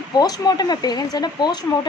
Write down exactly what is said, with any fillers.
postmortem appearance है ना, postmortem